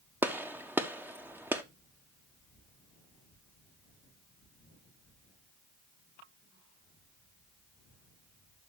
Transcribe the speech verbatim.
(no speech)